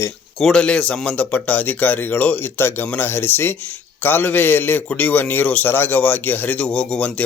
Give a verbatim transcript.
ಕೂಡಲೇ ಸಂಬಂಧಪಟ್ಟ ಅಧಿಕಾರಿಗಳು ಇತ್ತ ಗಮನ ಹರಿಸಿ ಕಾಲುವೆಯಲ್ಲಿ ಕುಡಿಯುವ ನೀರು ಸರಾಗವಾಗಿ ಹರಿದು ಹೋಗುವಂತೆ